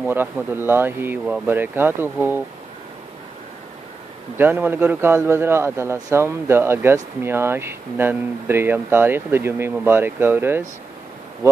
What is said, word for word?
वरहमतुल्लाहि वबरकातुहु Dan Malguru Kal Wazra Adalasam the August Miash Nan Driyam Tarikh the Jumi Mubarak Auras